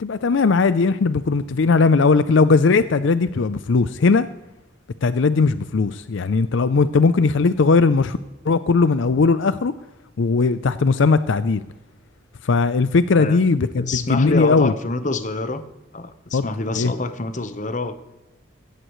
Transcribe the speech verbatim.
تبقى تمام عادي، احنا بنكون متفقين عليها من الاول. لكن لو جذريه التعديلات دي بتبقى بفلوس، هنا التعديلات دي مش بفلوس. يعني انت لو انت ممكن يخليك تغير المشروع كله من اوله لاخره وتحت مسمى التعديل. فالفكره دي كانت اسمح لي بتجنني اقطعك قوي. في نقطة صغيرة، اسمح اتفضل. لي بس ايه؟ اقطعك في نقطة صغيرة.